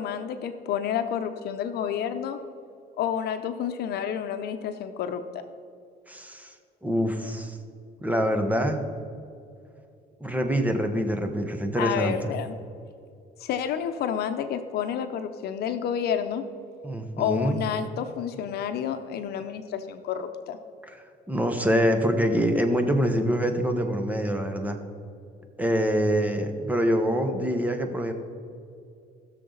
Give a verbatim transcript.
alarmante que expone la corrupción del gobierno o un alto funcionario en una administración corrupta? Uf, la verdad. Repite, repite, repite, está A ver, interesante. mira. Ser un informante que expone la corrupción del gobierno o un Ujú. alto funcionario en una administración corrupta. No sé, porque aquí hay muchos principios éticos de por medio, la verdad. Eh, pero yo diría que por,